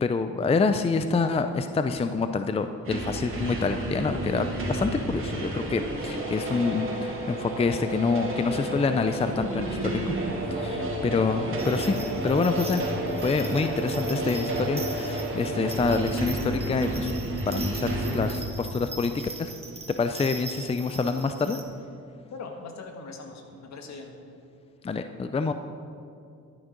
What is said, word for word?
Pero era así esta, esta visión como tal de lo, del fascismo italiano, que era bastante curioso. Yo creo que, que es un enfoque este que no, que no se suele analizar tanto en lo histórico. Pero, pero sí, pero bueno, José, fue muy interesante esta historia, este, esta lección histórica y pues, para analizar las posturas políticas. ¿Te parece bien si seguimos hablando más tarde? Claro, más tarde conversamos, me parece bien. Vale, nos vemos.